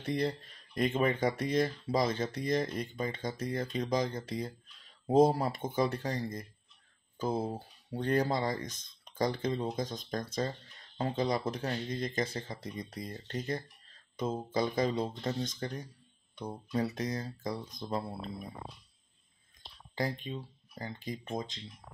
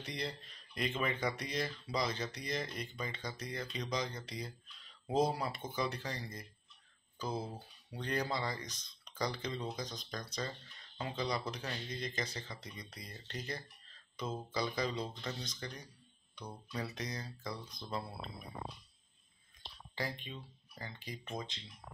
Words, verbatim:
जाती है, एक बाइट खाती है, भाग जाती है, एक बाइट खाती है, फिर भाग जाती है। वो हम आपको कल दिखाएंगे। तो मुझे हमारा इस कल के व्लॉग का सस्पेंस है, हम कल आपको दिखाएंगे कि ये कैसे खाती पीती है। ठीक है, तो कल का व्लॉग ना मिस करें। तो मिलते हैं कल सुबह मॉर्निंग में। Thank you and keep watching.